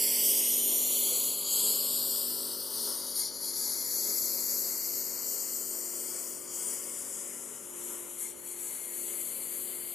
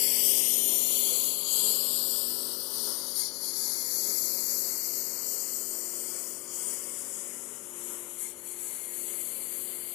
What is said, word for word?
(no speech)